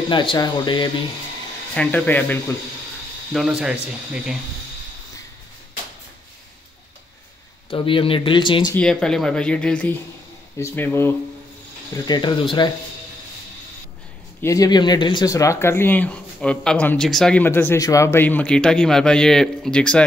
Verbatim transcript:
इतना अच्छा हो रही है, अभी सेंटर पे है बिल्कुल दोनों साइड से देखें। तो अभी हमने ड्रिल चेंज की है, पहले हमारे पास ये ड्रिल थी, इसमें वो रोटेटर दूसरा है। ये जी अभी हमने ड्रिल से सुराख कर लिए हैं और अब हम जिक्सा की मदद से, शवाब भाई मकीटा की हमारे पास ये जिक्सा है,